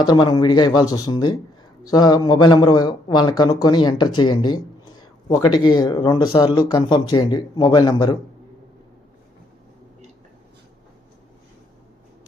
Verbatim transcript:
మాత్రం మనం విడిగా ఇవ్వాల్సి వస్తుంది. సో మొబైల్ నెంబర్ వాళ్ళని కనుక్కొని ఎంటర్ చేయండి. ఒకటికి రెండు సార్లు కన్ఫర్మ్ చేయండి మొబైల్ నెంబరు.